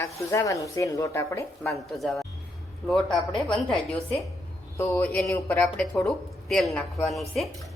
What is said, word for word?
નાખતું જવાનું છે ને લોટ આપણે બાંધતો જવાનું. લોટ આપણે બંધાઈ ગયો છે તો એની ઉપર આપણે થોડુંક તેલ નાખવાનું છે.